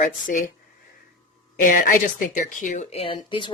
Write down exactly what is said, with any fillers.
at sea. And I just think they're cute. And these